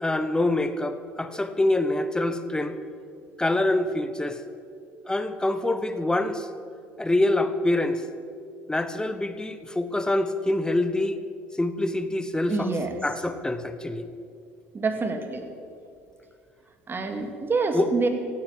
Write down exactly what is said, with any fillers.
and no makeup, accepting a natural skin, color and features, and comfort with one's real appearance. Natural beauty focus on skin healthy, simplicity, self Yes, acceptance actually. definitely. And yes, Wo- they